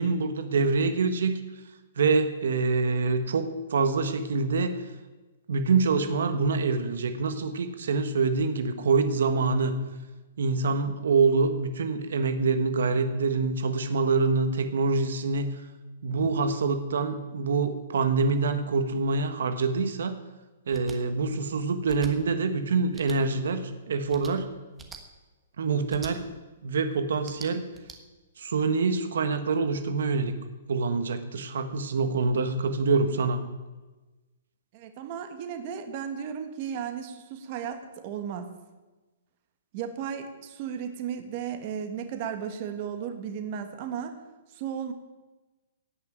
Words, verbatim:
burada devreye girecek ve eee, çok fazla şekilde bütün çalışmalar buna evrilecek. Nasıl ki senin söylediğin gibi Covid zamanı insan oğlu bütün emeklerini, gayretlerini, çalışmalarını, teknolojisini bu hastalıktan, bu pandemiden kurtulmaya harcadıysa, eee, bu susuzluk döneminde de bütün enerjiler, eforlar muhtemel ve potansiyel suni su kaynakları oluşturmaya yönelik kullanılacaktır. Haklısın, o konuda katılıyorum sana. Evet ama yine de ben diyorum ki yani susuz hayat olmaz. Yapay su üretimi de e, ne kadar başarılı olur bilinmez ama su